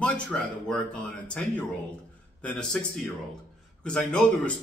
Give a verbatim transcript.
much rather work on a ten-year-old than a sixty-year-old because I know the responsibility.